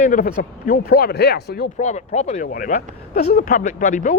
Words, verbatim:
And if it's a, your private house or your private property or whatever, this is a public bloody building.